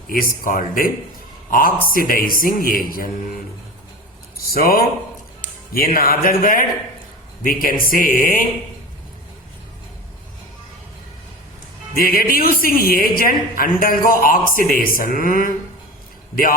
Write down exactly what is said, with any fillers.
is called oxidizing agent. So, in other word, we can say the reducing agent undergo oxidation. They